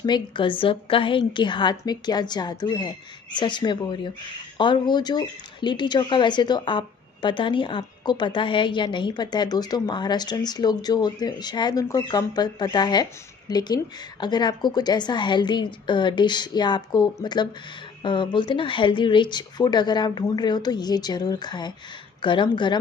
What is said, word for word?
में गज़ब का है, इनके हाथ में क्या जादू है, सच में बोल रही हूँ। और वो जो लिट्टी चोखा, वैसे तो आप पता नहीं आपको पता है या नहीं पता है दोस्तों, महाराष्ट्रन्स लोग जो होते हैं शायद उनको कम पता है, लेकिन अगर आपको कुछ ऐसा हेल्दी डिश या आपको मतलब बोलते ना हेल्दी रिच फूड अगर आप ढूंढ रहे हो तो ये ज़रूर खाएं। गरम गरम